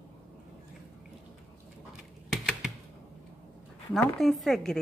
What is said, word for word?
Não tem segredo.